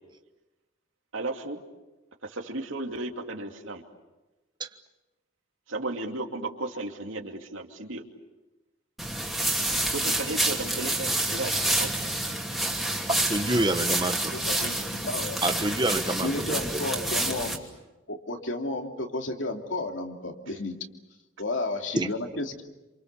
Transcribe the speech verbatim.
alafu akasafirishwa all the way mpaka Dar es Salaam, sababu aliambiwa kwamba kosa alifanyia Dar es Salaam, si ndio? Sasa kanisa atampeleka Atujui amekamatwa. Atujui amekamatwa. Wakiamua kumpa kosa kila mkoa wanampa Benito. Wala washindi wana kesi